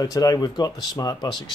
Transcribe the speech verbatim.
So today we've got the Smart Bus